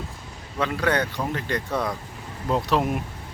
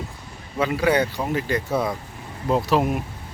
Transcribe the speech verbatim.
วันแรกของเด็กๆก็โบกธง